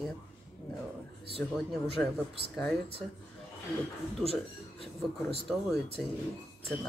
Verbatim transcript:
Сьогодні вже випускаються, дуже використовуються, і це